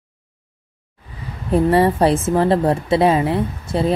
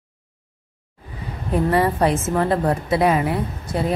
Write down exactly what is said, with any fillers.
ഇന്ന് ഫൈസിമോൻ്റെ ബർത്ത്ഡേ ആണ്. ചെറിയ